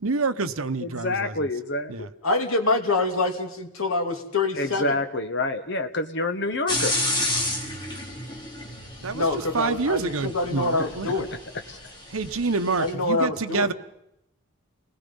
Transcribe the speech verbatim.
New Yorkers don't need driver's exactly, license. Exactly, exactly. Yeah. I didn't get my driver's license until I was thirty-seven. Exactly, right. Yeah, because you're a New Yorker. That was no, just five I, years I, ago. I didn't know what I was doing. Hey, Gene and Mark, you get together. Doing.